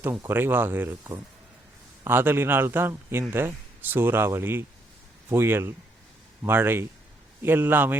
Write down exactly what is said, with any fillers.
அழுத்தம் குறைவாக இருக்கும். ஆதலினால்தான் இந்த சூறாவளி, புயல், மழை எல்லாமே